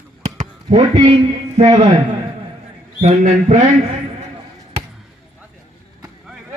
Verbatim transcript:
fourteen seven. Sun and Friends.